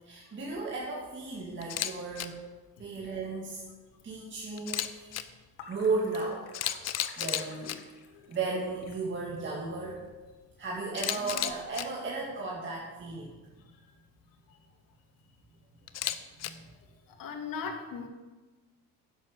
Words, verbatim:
Do you ever feel like your parents teach you more now than when you were younger? Have you ever ever ever got that feeling? Uh, not